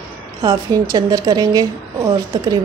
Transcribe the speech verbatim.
half inch अंदर करेंगे और तकरीबन